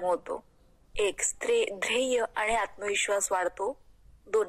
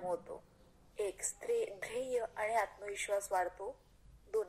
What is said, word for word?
होतं. एक ध्येय आणि आत्मविश्वास वाढतो. दोन